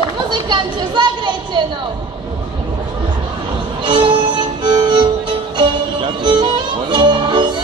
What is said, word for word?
Muzykancie, zagrajcie no!